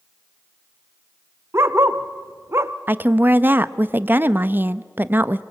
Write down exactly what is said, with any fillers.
I can wear that with a gun in my hand, but not with